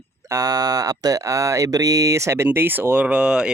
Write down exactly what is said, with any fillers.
uh, after uh, every seven days or uh,